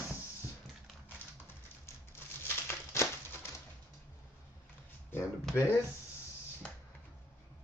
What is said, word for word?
and base.